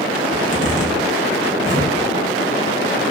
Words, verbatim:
(no speech)